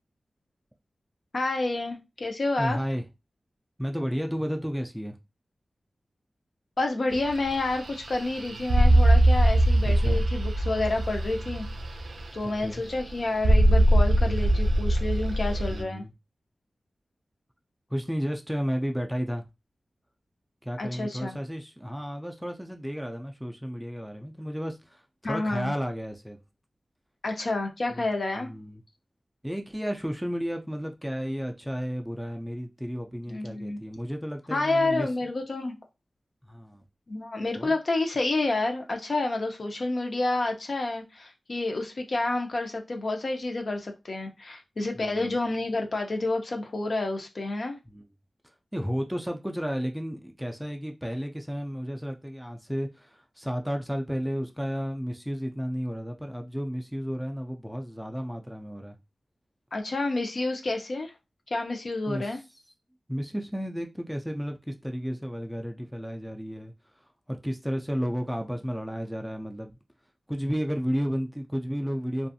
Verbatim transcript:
हाय। कैसे हो आप? हाय। मैं तो बढ़िया, तू बता तू कैसी है। बस बढ़िया। मैं यार कुछ कर नहीं रही थी, मैं थोड़ा क्या ऐसे ही बैठी अच्छा। हुई थी, बुक्स वगैरह पढ़ रही थी। तो मैंने ओके। सोचा कि यार एक बार कॉल कर लेती हूँ, पूछ लेती हूँ क्या चल रहा है। हम्म, कुछ नहीं, जस्ट मैं भी बैठा ही था। क्या अच्छा करेंगे, थोड़ा अच्छा। सा ऐसे श- हाँ, बस थोड़ा सा ऐसे देख रहा था मैं सोशल मीडिया के बारे में, तो मुझे बस हाँ थोड़ा हाँ। ख्याल आ गया ऐसे। अच्छा, क्या तो ख्याल आया? हम्म, एक ही यार, सोशल मीडिया मतलब क्या है, ये अच्छा है बुरा है, मेरी तेरी ओपिनियन क्या हम्म, कहती है। मुझे तो लगता है हाँ कि मतलब यार, मिस। मेरे को तो हाँ। हाँ, मेरे को बोल। लगता है कि सही है यार, अच्छा है, मतलब सोशल मीडिया अच्छा है। कि उस पे क्या हम कर सकते हैं, बहुत सारी चीजें कर सकते हैं। जैसे पहले हम्म जो हम नहीं कर पाते थे वो अब सब हो रहा है उस पे, है ना? हम्म। नहीं, हो तो सब कुछ रहा है, लेकिन कैसा है कि पहले के समय में मुझे ऐसा लगता है कि आज से सात आठ साल पहले उसका मिसयूज़ इतना नहीं हो रहा था, पर अब जो मिसयूज़ हो रहा है ना, वो बहुत ज़्यादा मात्रा में हो रहा है। अच्छा, मिसयूज कैसे? क्या मिसयूज हो मिस रहा है? मिसयूज़ यानी देख तो कैसे, मतलब किस तरीके से वल्गैरिटी फैलाई जा रही है, और किस तरह से लोगों का आपस में लड़ाया जा रहा है। मतलब कुछ भी अगर वीडियो बनती, कुछ भी लोग वीडियो